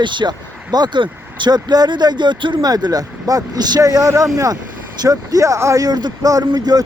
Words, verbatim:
eşya. Bakın çöpleri de götürmediler. Bak işe yaramayan çöp diye ayırdıklarımı götür.